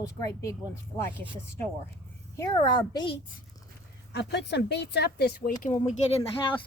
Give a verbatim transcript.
those great big ones like at the store. Here are our beets. I put some beets up this week, and when we get in the house,